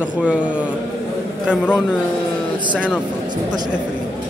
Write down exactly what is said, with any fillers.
اخويا كاميرون تسعين ثمنطاش افري.